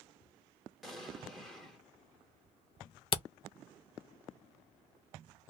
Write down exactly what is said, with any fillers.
(no speech)